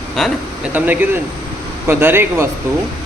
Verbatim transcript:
હા ને મેં તમને કીધું ને કોઈ દરેક વસ્તુ